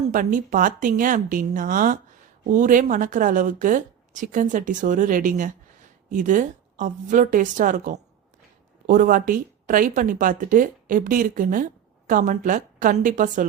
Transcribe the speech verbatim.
பண்ணி பார்த்தீங்க அப்படின்னா ஊரே மணக்கிற அளவுக்கு சிக்கன் சட்டி சோறு ரெடிங்க. இது அவ்வளோ டேஸ்ட்டாக இருக்கும். ஒரு வாட்டி ட்ரை பண்ணி பார்த்துட்டு எப்படி இருக்குன்னு கமெண்ட்டில் கண்டிப்பாக சொல்லுங்கள்.